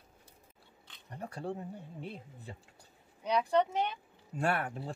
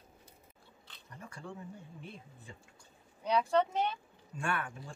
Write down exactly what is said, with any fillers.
حالا کلون نه نه اینجا. یک ساعت نه؟ نه دم